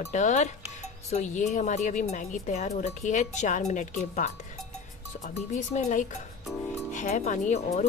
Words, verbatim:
Water. सो so, ये हमारी अभी मैगी तैयार हो रखी है चार मिनट के बाद। सो so, अभी भी इसमें लाइक है पानी और